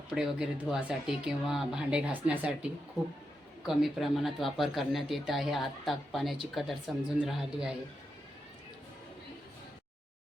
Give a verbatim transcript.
कपडे वगैरे धुवासाठी किंवा भांडे घासण्यासाठी खूप कमी प्रमाणात वापर करण्यात येत आहे. आत्ता पाण्याची कदर समजून राहिली आहे.